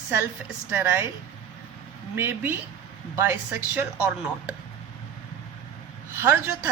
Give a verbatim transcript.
self-sterile, may be bisexual or not. हर जो